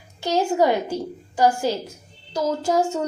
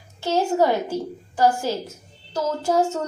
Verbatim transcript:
केस गळती तसेच त्वचा